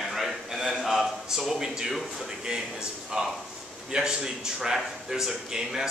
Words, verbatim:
right? And then, uh, so what we do for the game is um, we actually track, there's a game master